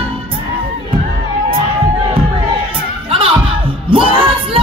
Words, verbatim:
Come on. What's love?